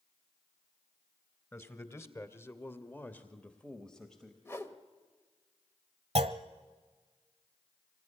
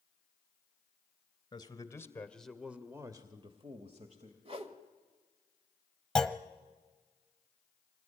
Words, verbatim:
As for the dispatches, it wasn't wise for them to fool with such things.